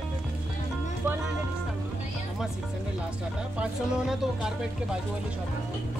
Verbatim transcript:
One hundred discount. अम्मा six hundred last आता है, पाँच सौ में होना तो कारपेट के बाजू वाली शॉप है।